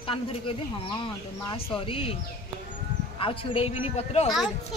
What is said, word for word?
कान धरी कह हाँ तो माँ सॉरी आ छिड़ेबी पत्र